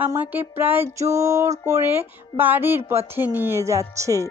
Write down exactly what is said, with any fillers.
আমাকে প্রায় জোর করে বাড়ির পথে নিয়ে যাচ্ছে।